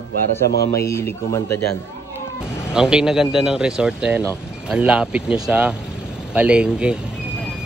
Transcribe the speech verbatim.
Para sa mga mahilig kumanta dyan. Ang kinaganda ng resort eh, no? Ang lapit nyo sa palengke.